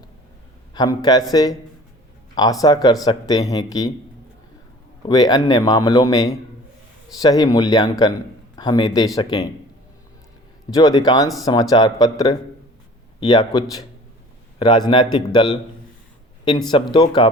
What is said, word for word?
हम कैसे आशा कर सकते हैं कि वे अन्य मामलों में सही मूल्यांकन हमें दे सकें, जो अधिकांश समाचार पत्र या कुछ राजनीतिक दल इन शब्दों का